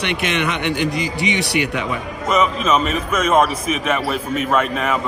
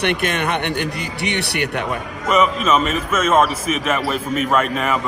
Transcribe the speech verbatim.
thinking, and, and do, you, do you see it that way? Well, you know, I mean, it's very hard to see it that way for me right now, but